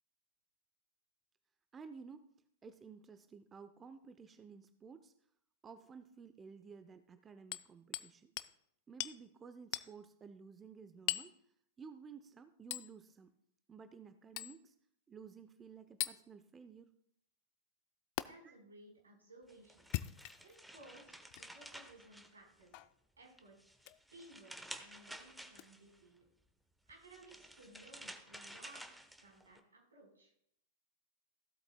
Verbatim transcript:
And you know, it's interesting how competition in sports often feel healthier than academic competition. Maybe because in sports a losing is normal. You win some, you lose some. But in academics, losing feel like a personal failure. That's a great observation. In sports, the focus is on practice, effort, teamwork, and learning from defeat. Academics could learn a lot from that approach.